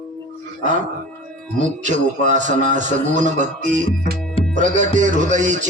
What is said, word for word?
मुख्य उपासना सगुण भक्ती प्रगटे हृदयीची